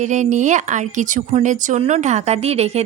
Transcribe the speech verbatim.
নেড়ে নিয়ে আর কিছুক্ষণের জন্য ঢাকা দিয়ে রেখে